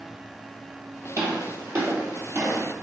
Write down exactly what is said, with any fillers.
(no speech)